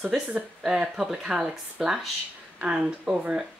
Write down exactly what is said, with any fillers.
So this is a, a Public Halik splash, and over